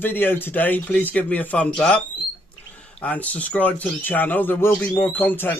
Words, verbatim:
video today, please give me a thumbs up and subscribe to the channel. There will be more content